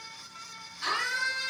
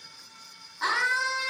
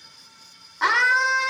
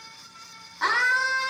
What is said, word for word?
(no speech)